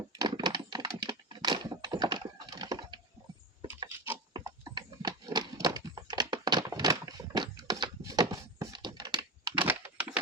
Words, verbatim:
(no speech)